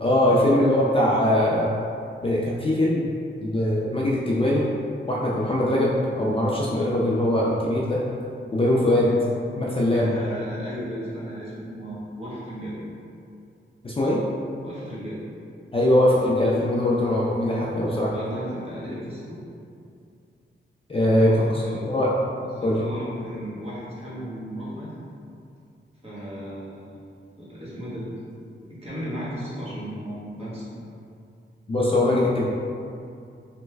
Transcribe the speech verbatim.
اه الفيلم اللي هو بتاع آه، كان في فيلم لماجد الكدواني واحمد محمد رجب، او ما اعرفش اسمه ايه الراجل اللي هو الكبير ده، وبيومي فؤاد، احمد سلام. آه ايوه اسمها اسمه وقفة رجالة. اسمه ايه؟ وقفة رجالة. ايوه وقفة رجاله، الفيلم ده برضه أنا بيضحكني أوي بصراحه. انت عارف انت عارف ايه قصته؟ آه كان قصته إن هو، آه قول قصته لي. ان هو كان واحد صاحبه مراته ماتت. ف اسمه ايه ده؟ كمل معايا قصته عشان بنسى. بص هو ماجد الكدواني